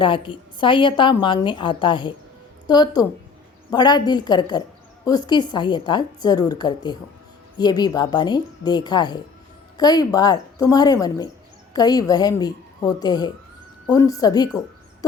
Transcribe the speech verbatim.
ताकि सहायता मांगने आता है तो तुम बड़ा दिल कर कर उसकी सहायता ज़रूर करते हो। ये भी बाबा ने देखा है। कई बार तुम्हारे मन में कई वहम भी होते हैं, उन सभी को